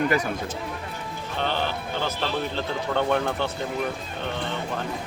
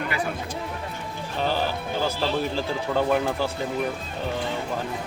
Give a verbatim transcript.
काय सांगू शकतो? हा रस्ता बघितला तर थोडा वळणाचा असल्यामुळं वाहन